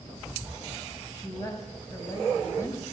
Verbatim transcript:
Left or right,